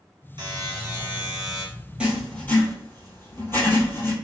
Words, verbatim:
(no speech)